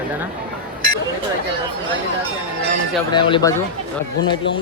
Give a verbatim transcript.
બધાના આપણે ઓલી બાજુ ગુનો એટલે